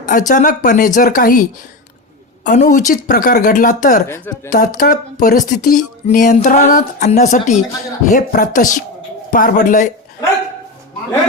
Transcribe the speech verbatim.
अचानकपणे जर काही अनुचित प्रकार घडला तर तात्काळ परिस्थिती नियंत्रणात आणण्यासाठी हे प्रात्यक्षिक पार पडलंय.